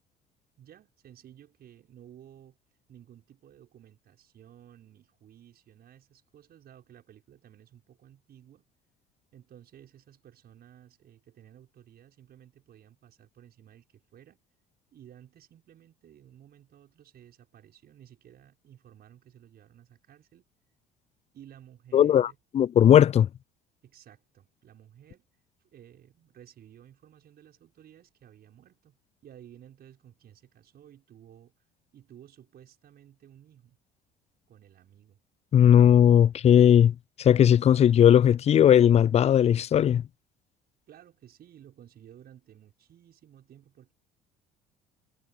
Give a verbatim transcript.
Ya, sencillo que no hubo ningún tipo de documentación, ni juicio, nada de estas cosas, dado que la película también es un poco antigua. Entonces esas personas eh, que tenían autoridad simplemente podían pasar por encima del que fuera y Dante simplemente de un momento a otro se desapareció, ni siquiera informaron que se lo llevaron a esa cárcel y la Todo lo da mujer, como por muerto. exacto, la mujer eh, recibió información de las autoridades que había muerto y adivina entonces con quién se casó y tuvo y tuvo supuestamente un hijo con el amigo. No, ok. O sea que sí consiguió el objetivo, el malvado de la historia. Claro que sí, lo consiguió durante muchísimo tiempo porque